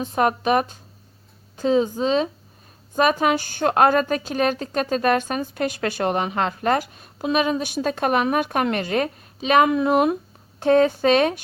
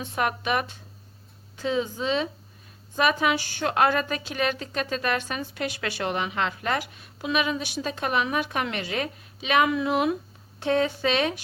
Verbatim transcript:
Saddat, Tızı. Zaten şu aradakileri dikkat ederseniz peş peşe olan harfler. Bunların dışında kalanlar kameri. Lam, nun, ts,